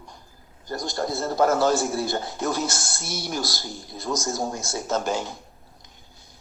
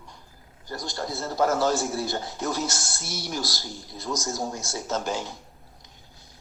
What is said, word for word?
Jesus está dizendo para nós, igreja, eu venci meus filhos, vocês vão vencer também.